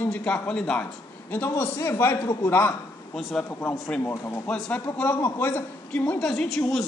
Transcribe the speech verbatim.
indicar qualidade. Então você vai procurar, quando você vai procurar um framework, alguma coisa, você vai procurar alguma coisa que muita gente usa.